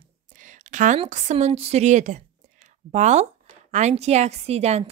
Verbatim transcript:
қан қысымын түсіреді. Бал антиоксидант